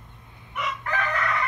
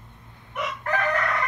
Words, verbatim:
(no speech)